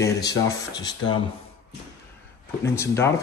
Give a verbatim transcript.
Daily stuff, just um, putting in some data